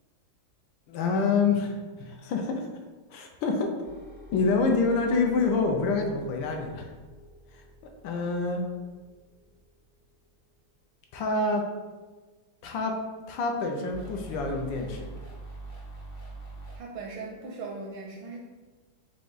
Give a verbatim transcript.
嗯，你的问题问到这一步以后，我不知道该怎么回答你了。嗯，它它它本身不需要用电池。它本身不需要用电池，但是